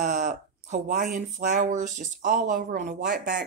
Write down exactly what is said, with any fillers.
uh, Hawaiian flowers just all over on a white background.